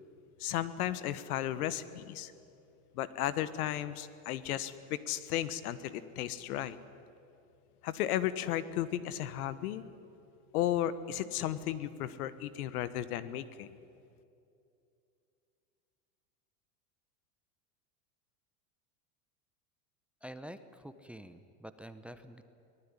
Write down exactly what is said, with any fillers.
Sometimes I follow recipes, but other times I just fix things until it tastes right. Have you ever tried cooking as a hobby? Or is it something you prefer eating rather than making? I like cooking, but I'm definitely